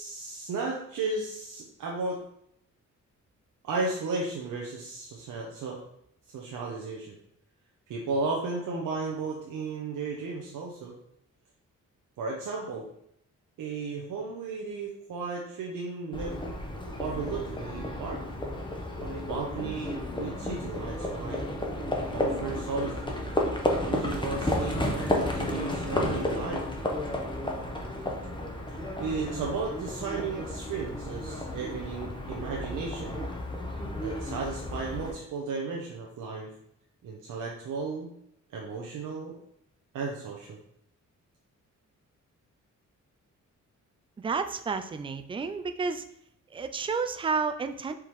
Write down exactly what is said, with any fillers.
It's not just about isolation versus social, so, socialization. People often combine both in their dreams also. For example, a home with a quiet reading window overlooking a park, a balcony with city lights behind, offers solace for sleep and dreams in life. It's about designing experiences, deepening imagination, that satisfy multiple dimensions of life: intellectual, emotional, and social. That's fascinating because it shows how intent